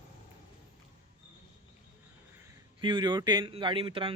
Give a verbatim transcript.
प्युरिओ ten गाडी मित्रांनो